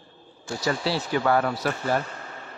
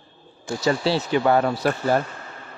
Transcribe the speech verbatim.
तो चलते हैं इसके बाहर हम सब फिलहाल।